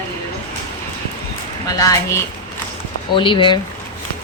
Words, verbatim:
मला आहे ओली भेळ.